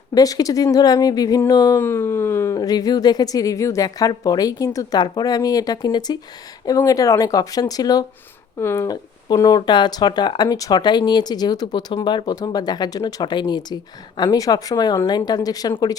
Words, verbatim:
বেশ কিছুদিন ধরে আমি বিভিন্ন রিভিউ দেখেছি, রিভিউ দেখার পরেই কিন্তু তারপরে আমি এটা কিনেছি এবং এটার অনেক অপশান ছিল, পনেরোটা ছটা, আমি ছটাই নিয়েছি, যেহেতু প্রথমবার প্রথমবার দেখার জন্য ছটাই নিয়েছি। আমি সবসময় অনলাইন ট্রানজ্যাকশান করি,